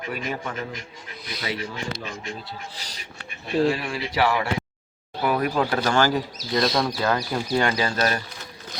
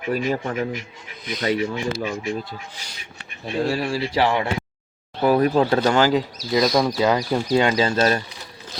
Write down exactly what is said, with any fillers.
ਕੋਈ ਨਹੀਂ ਆਪਾਂ ਤੈਨੂੰ ਦਿਖਾਈ ਜਾਵਾਂਗੇ ਵਲੌਗ ਦੇ ਵਿੱਚ। ਤੇ ਨਵੀਂ ਚਾਵੜ ਉਹੀ ਪਾਊਡਰ ਦੇਵਾਂਗੇ ਜਿਹੜਾ ਤੁਹਾਨੂੰ ਕਿਹਾ, ਕਿਉਂਕਿ ਆਂਡਿਆਂ ਦਾ